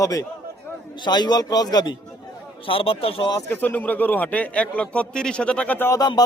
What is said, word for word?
হবে শাহিওয়াল ক্রস গাবি সার বাচ্চা সহ আজকে চন্ডিমুড়া গরু হাটে এক লক্ষ তিরিশ হাজার টাকা চাওয়া দাম।